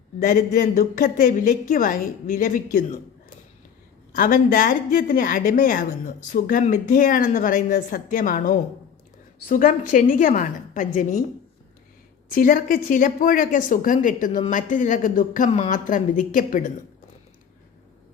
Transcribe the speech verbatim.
ദരിദ്രൻ ദുഃഖത്തെ വിലയ്ക്ക് വാങ്ങി വിലപിക്കുന്നു. അവൻ ദാരിദ്ര്യത്തിന് അടിമയാകുന്നു. സുഖം മിഥ്യയാണെന്ന് പറയുന്നത് സത്യമാണോ? സുഖം ക്ഷണികമാണ്. പഞ്ചമി. ചിലർക്ക് ചിലപ്പോഴൊക്കെ സുഖം കിട്ടുന്നു, മറ്റു ചിലർക്ക് ദുഃഖം മാത്രം വിധിക്കപ്പെടുന്നു.